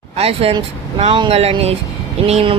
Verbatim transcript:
Hi friends, நான் உங்கள் அனீஷ். இன்றைக்கி